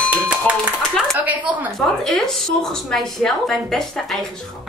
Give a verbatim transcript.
Dit is gewoon... Applaus. Oké, okay, volgende. Wat is volgens mijzelf mijn beste eigenschap?